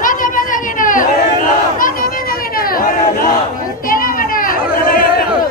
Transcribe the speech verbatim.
प्रतिबंधक